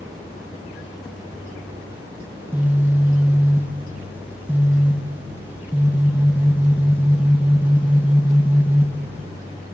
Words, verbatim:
(no speech)